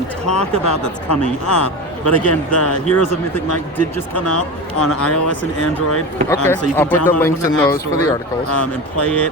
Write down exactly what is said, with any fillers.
talk about that's coming up. But again, the Heroes of Mythic Might did just come out on iOS and Android. Okay, um, so you can I'll put the links in those store, for the articles. Um, and play it.